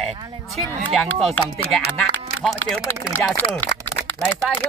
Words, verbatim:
清凉做上帝嘅阿那，學少分做家數，嚟晒佢